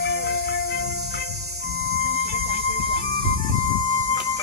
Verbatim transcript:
(no speech)